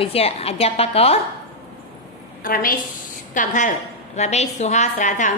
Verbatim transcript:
अध्यापक और रमेश का घर, रमेश, सुहास, राधा